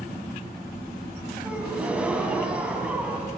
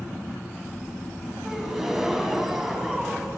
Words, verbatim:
(no speech)